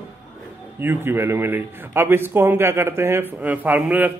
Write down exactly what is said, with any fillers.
u की value मिलेगी। अब इसको हम क्या करते हैं, फार्मूला